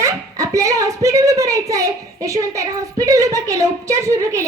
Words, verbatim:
आपल्याला हॉस्पिटल उभं राहायचं आहे. यशवंतांना हॉस्पिटल उभं केलं, उपचार सुरू केले.